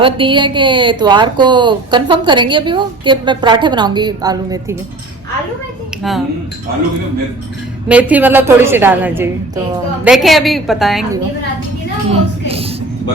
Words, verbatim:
बात दी है कि इतवार को कंफर्म करेंगे अभी वो कि मैं पराठे बनाऊंगी आलू मेथी के। आलू मेथी हाँ आलू मेथी मतलब थोड़ी सी डालना चाहिए तो देखें अभी बताएंगे वो।